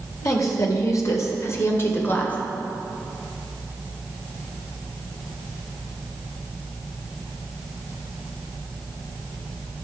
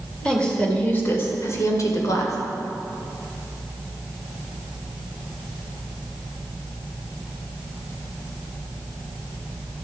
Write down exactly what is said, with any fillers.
"Thanks," said Eustace, as he emptied the glass.